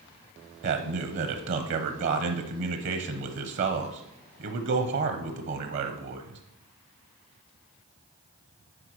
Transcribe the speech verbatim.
Pat knew that if Dunk ever got into communication with his fellows, it would go hard with the Pony Rider Boys.